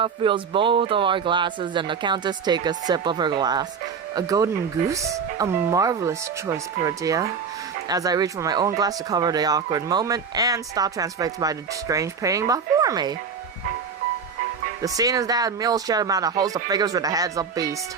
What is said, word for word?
fills both of our glasses, and the Countess takes a sip of her glass. A golden goose? A marvelous choice, Peritia. As I reach for my own glass to cover the awkward moment, and stop transfixed by the strange painting before me. The scene is that Emil shared about a host of figures with the heads of beasts.